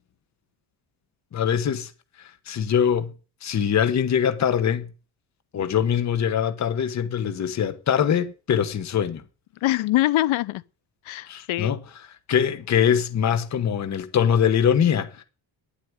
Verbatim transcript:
A veces, si yo, si alguien llega tarde, o yo mismo llegaba tarde, siempre les decía, tarde, pero sin sueño, Sí, ¿no? Que, que es más como en el tono de la ironía.